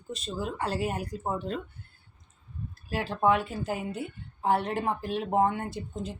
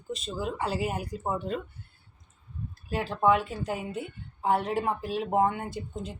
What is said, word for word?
Sugar అలాగే యాలకుల powder litre పాలకి ఇంత అయింది. ఆల్రెడీ మా పిల్లలు బాగుందని చెప్పి కొంచెం